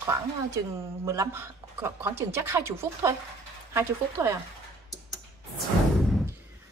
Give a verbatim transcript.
khoảng chừng mười lăm, khoảng chừng chắc hai chục phút thôi, hai chục phút thôi à.